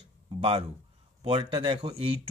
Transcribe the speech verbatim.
বারো। পরেরটা দেখো এই